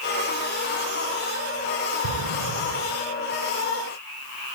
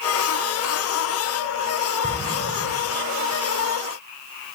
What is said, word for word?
(no speech)